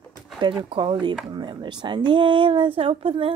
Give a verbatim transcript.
better quality than the other side. Yay, let's open them.